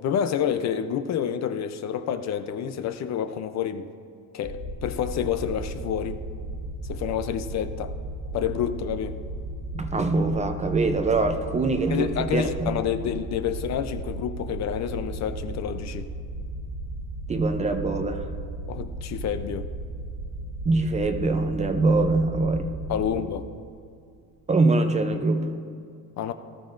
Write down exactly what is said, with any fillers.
Il problema secondo me è che il gruppo di movimento riesce troppa gente, quindi se lasci poi qualcuno fuori, che per forza di cose lo lasci fuori, se fai una cosa ristretta, pare brutto, capito? Ah, boh, va, capito, però alcuni che... Anche, anche se hanno dei, dei, dei personaggi in quel gruppo che veramente sono personaggi mitologici. Tipo Andrea Bove. O Cifebbio. Cifebbio, Andrea Bove, poi. Palumbo. Palumbo non c'è nel gruppo. Ah no?